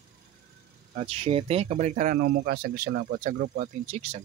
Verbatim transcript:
at siyete kabaliktaran mo ka sa gusto lang po sa grupo atin six.